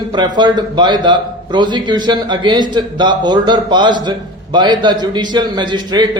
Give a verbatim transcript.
preferred by the prosecution against the order passed by the judicial magistrate